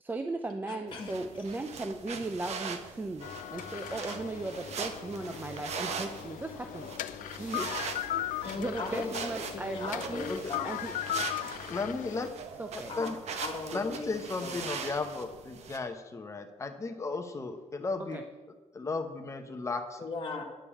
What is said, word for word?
So even if a man, so a man can really love you too and say, oh, Ohima, you're the best woman of my life and hate you. This happens. You're the best woman, I love you. And he, let me, let, okay. let, let me say something on behalf of the guys too, right? I think also a lot of, okay. people, a lot of women do lack yeah.